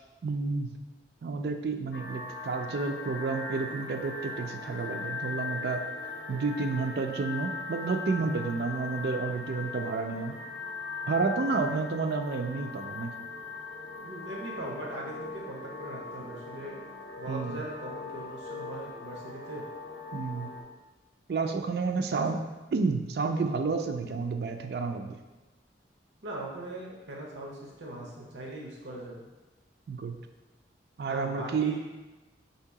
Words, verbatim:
উম আমাদের একটি মানে কালচারাল প্রোগ্রাম এরকম টাইপের একটা কিছু থাকা লাগবে। ধরলাম ওটা দুই তিন ঘন্টার জন্য বা ধর তিন ঘন্টার জন্য আমরা আমাদের অডিটোরিয়ামটা ভাড়া নিলাম। ভাড়া তো না, ওখানে তো মানে আমরা এমনিই পাবো নাকি? এমনি পাবো, বাট আগে থেকে কন্ট্যাক্ট করে রাখতে হবে। আসলে বলা তো যায় না কখন কি অনুষ্ঠান হয় ইউনিভার্সিটিতে। প্লাস ওখানে মানে সাউন্ড সাউন্ড কি ভালো আছে নাকি আমাদের বাইরে থেকে আনা লাগবে? না, ওখানে একটা সাউন্ড সিস্টেম আছে, চাইলে ইউজ করা যাবে। গুড। আর আমরা কি